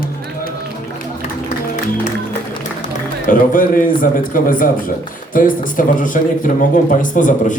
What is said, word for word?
Rowery Zabytkowe Zabrze. To jest stowarzyszenie, które mogą Państwo zaprosić